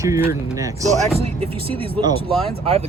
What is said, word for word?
to your next. So actually, if you see these little oh. two lines, I have the